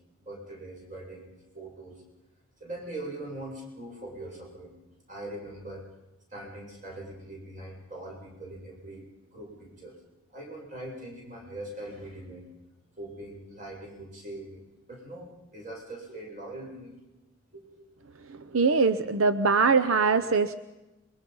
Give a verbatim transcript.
birthdays, weddings, photos. Suddenly, everyone wants proof of your suffering. I remember standing strategically behind tall people in every group pictures. I even tried changing my hairstyle mid-event, hoping lighting would save me. But no, disaster stayed loyal to me. Yes, the bad hair